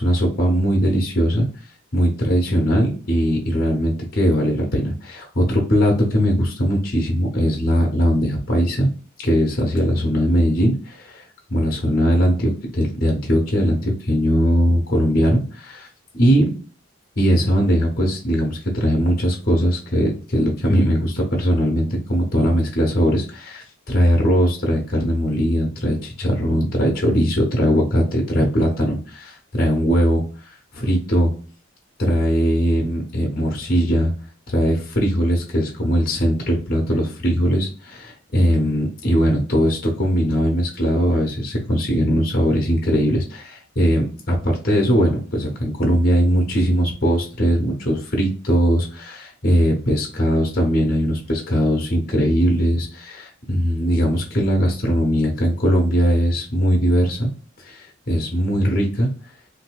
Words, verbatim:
Una sopa muy deliciosa, muy tradicional y, y realmente que vale la pena. Otro plato que me gusta muchísimo es la, la bandeja paisa, que es hacia la zona de Medellín, como la zona del Antio- de, de Antioquia, del antioqueño colombiano. Y, y esa bandeja, pues digamos que trae muchas cosas, que, que es lo que a mí me gusta personalmente, como toda la mezcla de sabores. Trae arroz, trae carne molida, trae chicharrón, trae chorizo, trae aguacate, trae plátano, trae un huevo frito, trae eh, morcilla, trae frijoles, que es como el centro del plato, los frijoles. Em, y bueno, todo esto combinado y mezclado, a veces se consiguen unos sabores increíbles. Eh, aparte de eso, bueno, pues acá en Colombia hay muchísimos postres, muchos fritos, eh, pescados también, hay unos pescados increíbles. Mm, Digamos que la gastronomía acá en Colombia es muy diversa, es muy rica